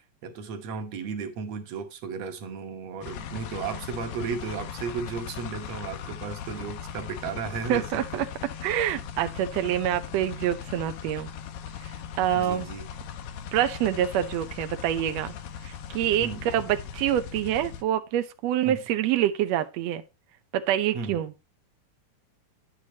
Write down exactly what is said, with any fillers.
या तो सोच रहा हूँ टीवी देखूं, कुछ जोक्स वगैरह सुनूं, और नहीं तो आपसे बात हो रही तो आपसे ही कुछ जोक्स सुन लेता हूँ, आपके पास तो जोक्स का पिटारा है वैसे तो। अच्छा चलिए मैं आपको एक जोक सुनाती हूँ। जी अ, जी। प्रश्न जैसा जोक है, बताइएगा कि हम्म एक बच्ची होती है, वो अपने स्कूल में हम्म सीढ़ी लेके जाती है। बताइए हम्म। क्यों?